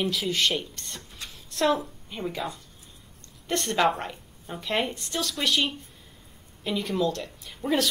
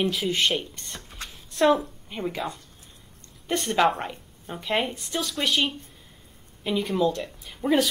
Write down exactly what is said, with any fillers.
into shapes. So here we go. This is about right, okay? It's still squishy, and you can mold it. We're going to